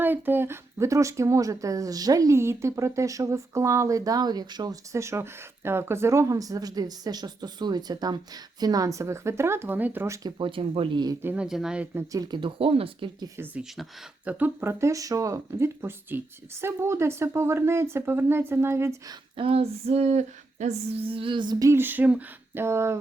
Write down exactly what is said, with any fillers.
Ви трошки можете жаліти про те, що ви вклали, да? Якщо все, що козирогам завжди, все, що стосується там фінансових витрат, вони трошки потім боліють. Іноді навіть не тільки духовно, скільки фізично. То тут про те, що відпустіть. Все буде, все повернеться, повернеться навіть з, з, з більшим